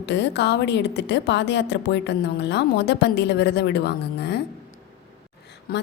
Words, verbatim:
காவடி எடுத்துகிட்டு பாத யாத்திரை போயிட்டு வந்தவங்கலாம் மொதல் பந்தியில் விரதம் விடுவாங்கங்க.